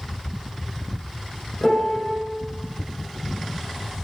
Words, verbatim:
(no speech)